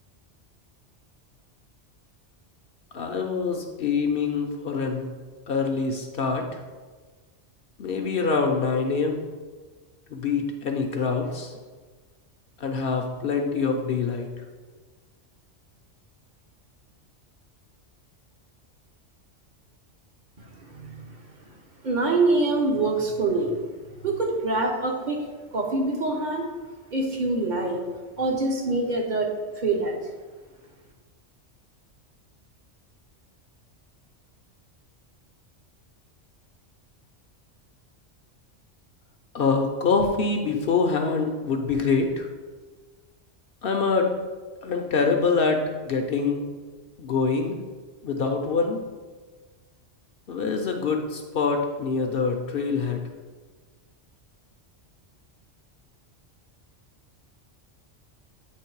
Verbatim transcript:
I was aiming for an early start, maybe around nine a m to beat any crowds and have plenty of daylight. nine a m works for me. We could grab a quick coffee beforehand if you like, or just meet at the trailhead. A coffee beforehand would be great. I'm a I'm terrible at getting going without one. Where's a good spot near the trailhead?